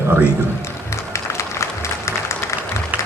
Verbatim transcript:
അറിയിക്കുന്നു.